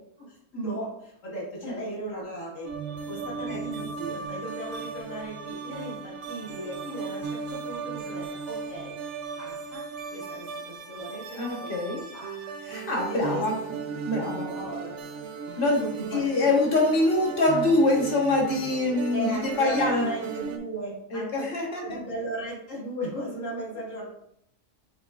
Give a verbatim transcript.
No, ho detto cioè lei non aveva detto: "State netti e dobbiamo ritornare qui." Io ero infattibile, quindi a un certo punto mi sono detta: "Okay, basta, questa è la situazione, ce Ah, okay. Ah, brava, brava. Non ti hai avuto un minuto o due insomma di E mhmm, di anche defaillance. quell'oretta e due, Ecco. anche quell'oretta e due, quasi una mezza giorn